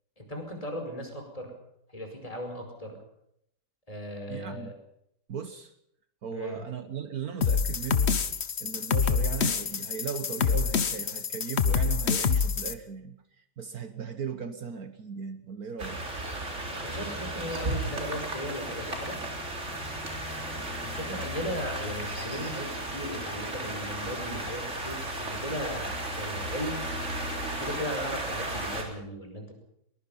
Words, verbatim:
أنت ممكن تقرّب للناس أكتر، هيبقى في تعاون أكتر. يعني آآ بُص، هو إمم. أنا ال اللي أنا متأكد منه إن البشر يعني هي هيلاقوا طريقة وهيك هيتكيّفوا يعني وهيعيشوا في الآخر يعني، بس هيتبهدلوا كام سنة أكيد يعني والّا إيه رأيك؟ مش شرط ممكن هو أول سنة بس هي اللي هتبقى صعبة. بس إحنا عندنا يعني اتعلّمنا حاجات كتير اتعلّمنا من الماضي حاجات كتير، عندنا يعني علم كده، كده هنعرف نطلّع من الأزمة دي والّا أنت